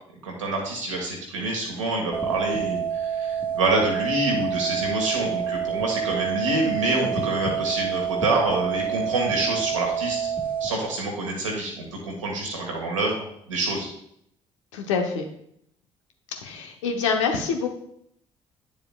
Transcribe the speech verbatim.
Quand un artiste, il va s'exprimer, souvent, il va parler, voilà, de lui ou de ses émotions. Donc, heu, pour moi, c'est quand même lié, mais on peut quand même apprécier une œuvre d'art, heu, et comprendre des choses sur l'artiste, sans forcément connaître sa vie. On peut comprendre juste en regardant l'œuvre, des choses. Tout à fait. Eh bien, merci beau